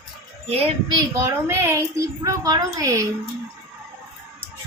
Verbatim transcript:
heavy গরমে, এই তীব্র গরমে